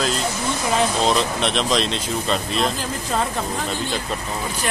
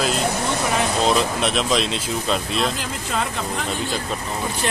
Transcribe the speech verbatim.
और नजम भाई ने शुरू कर दिया है, तो मैं भी चेक करता हूँ।